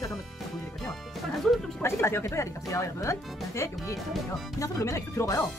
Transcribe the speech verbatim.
한번 보여드릴게요. 손을 좀 다시지 마세요. 이렇게 떠야 되니까. 보세요, 여러분. 이렇게 여기 보세요. 그냥 손 넣으면 이렇게 들어가요.